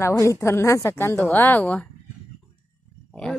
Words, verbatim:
abuelito Hernán sacando agua. Ya.